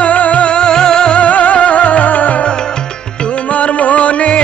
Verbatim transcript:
তোমার মনে